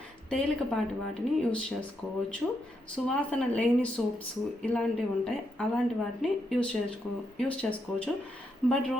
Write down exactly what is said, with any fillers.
తేలికపాటి వాటిని యూస్ చేసుకోవచ్చు. సువాసన లేని సోప్స్ ఇలాంటివి ఉంటాయి, అలాంటి వాటిని యూస్ చేసుకో యూస్ చేసుకోవచ్చు బట్